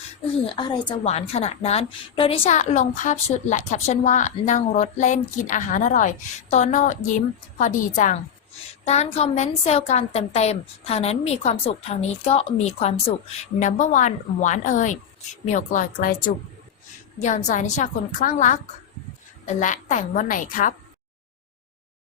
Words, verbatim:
เอออะไรจะหวานขนาดนั้นโดยนิชาลงภาพชุดและแคปชั่นว่านั่งรถเล่นกินอาหารอร่อยโตโน่ยิ้มพอดีจังด้านคอมเมนต์เซลล์กันเต็มๆทางนั้นมีความสุขทางนี้ก็มีความสุข นัมเบอร์วัน หวานเอ่ยเมียวกลอยไกลจุกยอมใจนิชาคนคลั่งรักและแต่งวันไหนครับ